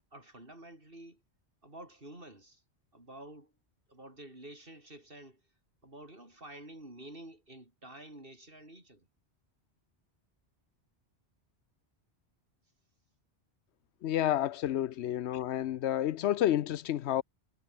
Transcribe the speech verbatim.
are fundamentally about humans, about about their relationships, and about you know finding meaning in time, nature, and each other. Yeah, absolutely. You know, and uh, it's also interesting how